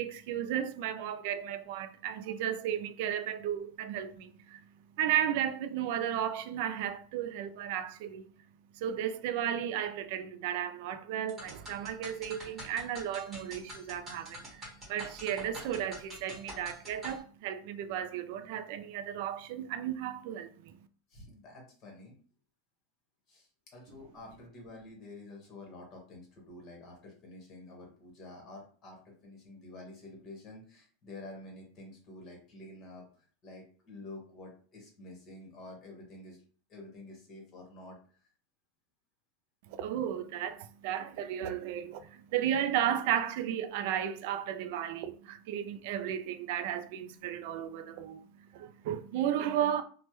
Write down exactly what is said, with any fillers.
excuses, my mom get my point and she just say me get up and do and help me. And I am left with no other option. I have to help her actually. So this Diwali, I pretend that I am not well, my stomach is aching, and a lot more issues I'm having. But she understood and she said me that get up, help me because you don't have any other option and you have to help me. That's funny. Also, after Diwali, there is also a lot of things to do. Like after finishing our puja or after finishing Diwali celebration, there are many things to like clean up, like look what is missing or everything is everything is safe or not. Oh, that's that's the real thing. The real task actually arrives after Diwali, cleaning everything that has been spread all over the home. Moreover,